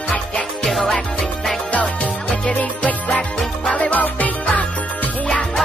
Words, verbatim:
Hack, jack, jiggle, whack, sing, sang, going. Wickety, wick, whack, wink, well, it won't be.